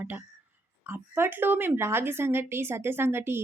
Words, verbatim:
అప్పట్లో మేము రాగి సంగటి, సత్య సంగటి